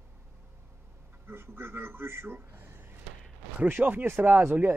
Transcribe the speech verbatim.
Хрущев не сразу.